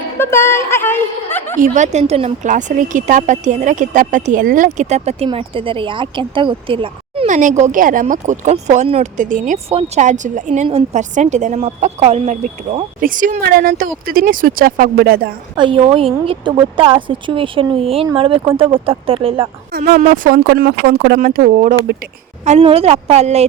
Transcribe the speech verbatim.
ಬಾಯ್ ಬಾಯ್. ಇವತ್ತಂತೂ ನಮ್ಮ ಕ್ಲಾಸಲ್ಲಿ ಕಿತಾಪತಿ ಅಂದರೆ ಕಿತಾಪತಿ ಎಲ್ಲ ಕಿತಾಪತಿ ಮಾಡ್ತಿದ್ದಾರೆ, ಯಾಕೆ ಅಂತ ಗೊತ್ತಿಲ್ಲ. ಮನೆಗೆ ಹೋಗಿ ಆರಾಮಾಗಿ ಕೂತ್ಕೊಂಡು ಫೋನ್ ನೋಡ್ತಿದ್ದೀನಿ. ಫೋನ್ ಚಾರ್ಜ್ ಇಲ್ಲ, ಇನ್ನೇನು ಒಂದು ಪರ್ಸೆಂಟ್ ಇದೆ. ನಮ್ಮ ಅಪ್ಪ ಕಾಲ್ ಮಾಡಿಬಿಟ್ರು, ರಿಸೀವ್ ಮಾಡೋಣ ಅಂತ ಹೋಗ್ತಿದ್ದೀನಿ, ಸ್ವಿಚ್ ಆಫ್ ಆಗಿಬಿಡೋದ. ಅಯ್ಯೋ ಹೆಂಗಿತ್ತು ಗೊತ್ತಾ ಆ ಸಿಚುವೇಶನ್, ಏನು ಮಾಡಬೇಕು ಅಂತ ಗೊತ್ತಾಗ್ತಾ ಇರಲಿಲ್ಲ. ಅಮ್ಮ ಅಮ್ಮ ಫೋನ್ ಕೊಡಮ್ಮ ಫೋನ್ ಕೊಡಮ್ಮ ಅಂತ ಓಡೋಗ್ಬಿಟ್ಟೆ. ಅಲ್ಲಿ ನೋಡಿದ್ರೆ ಅಪ್ಪ ಅಲ್ಲೇ